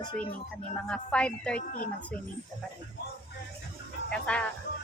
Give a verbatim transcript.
Swimming kami, mga five thirty mag-swimming po kami. Kasa